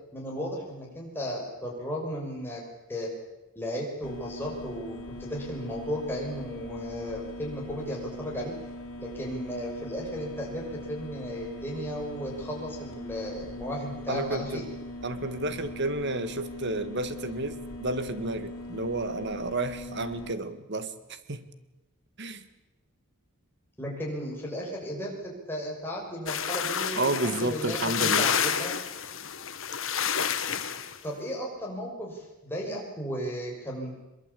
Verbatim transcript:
من الواضح انك انت بالرغم انك لعبت وهزرت وكنت داخل الموضوع كانه فيلم كوميدي هتتفرج عليه، لكن في الاخر انت قلبت فيلم الدنيا وتخلص المواهب انا بتاعك على كنت خير. انا كنت داخل كان شفت الباشا تلميذ، ده اللي في دماغي، اللي هو انا رايح اعمل كده بس. لكن في الاخر قدرت ت- تعدي المرحله دي اه والحمد بالظبط، لله الحمد كنت لله. بعدها. طب ايه اكتر موقف ضايقك وكان